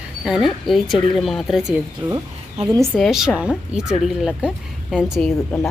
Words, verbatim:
ഞാൻ ഈ ചെടിയിൽ മാത്രമേ ചെയ്തിട്ടുള്ളൂ. അതിന് ശേഷമാണ് ഈ ചെടികളിലൊക്കെ ഞാൻ ചെയ്ത് കണ്ട